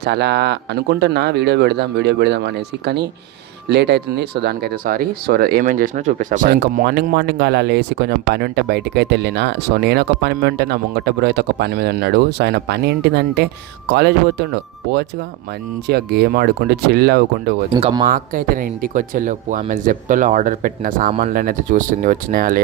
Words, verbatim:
చాలా అనుకుంటున్నా వీడియో పెడదాం వీడియో పెడదాం అనేసి, కానీ లేట్ అవుతుంది. సో దానికైతే సారీ. సో ఏమేం చేసినా చూపిస్తాను. సో ఇంకా మార్నింగ్ మార్నింగ్ అలా లేచి కొంచెం పని ఉంటే బయటకు అయితే వెళ్ళినా. సో నేను ఒక పని మీద ఉంటే నా ముంగట బ్రో అయితే ఒక పని మీద ఉన్నాడు. సో ఆయన పని ఏంటిదంటే కాలేజ్ పోతుండు, పోవచ్చుగా మంచిగా గేమ్ ఆడుకుంటూ చిల్ అవ్వకుంటూ పోవచ్చు. ఇంకా మా అక్క అయితే నేను ఇంటికి వచ్చేలోపు ఆమె జెప్టోలో ఆర్డర్ పెట్టిన సామాన్లను అయితే చూస్తుంది వచ్చినాయా